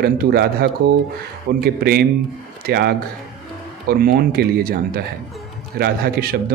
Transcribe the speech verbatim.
परंतु राधा को उनके प्रेम, त्याग और मौन के लिए जानता है। राधा के शब्दों